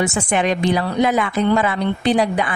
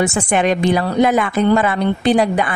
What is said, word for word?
sa serye bilang lalaking maraming pinagdaan